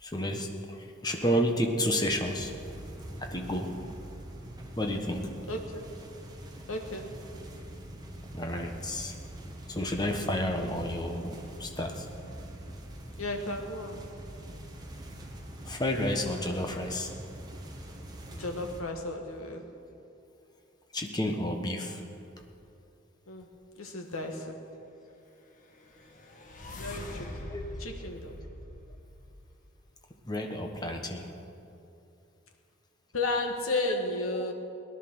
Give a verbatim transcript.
So let's we should probably take two sessions at a go. What do you think? Okay. Okay. All right. So should I fire on or you start? Yeah, I can go on. Fried rice or jollof rice? Jollof rice all the way. Chicken or beef? This is dicey. Very tricky. Chicken though. Bread or plantain? Plantain, yo.